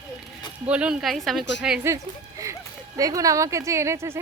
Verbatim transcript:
বলুন গাইস আমি কোথায় এসেছি, দেখুন আমাকে যে এনেছে সে